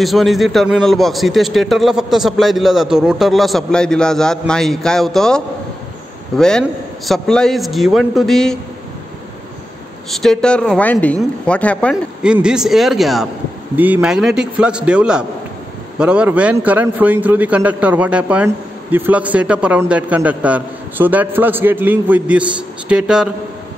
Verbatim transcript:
This one is the terminal box. इथे स्टेटरला फक्त supply दिला जातो, रोटरला सप्लाय दिला जात नाही. काय होतं, when supply is given to the stator winding, what happened in this air gap the magnetic flux developed. बरोबर. When current flowing through the conductor, what happened, the flux set up around that conductor, so that flux gate link with this stator